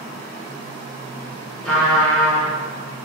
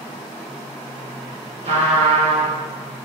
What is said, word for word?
(no speech)